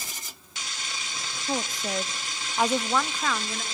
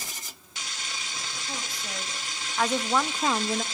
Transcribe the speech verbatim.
Thought so, as if one crown were not